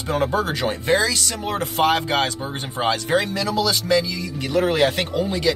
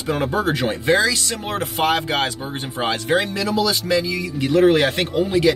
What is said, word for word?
been on a burger joint. Very similar to Five Guys Burgers and Fries. Very minimalist menu. You can get, literally, I think, only get